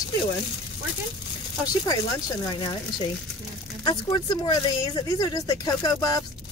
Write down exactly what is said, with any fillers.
Doing? Working? Oh, she probably lunching right now, isn't she? Yeah. I scored some more of these. These are just the Cocoa Puffs.